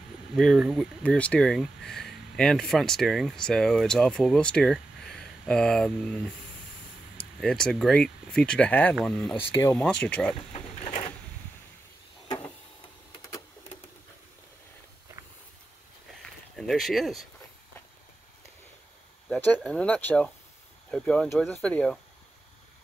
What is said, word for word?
rear rear steering and front steering, so it's all four-wheel steer. Um, it's a great feature to have on a scale monster truck. And there she is. That's it in a nutshell. Hope y'all enjoyed this video.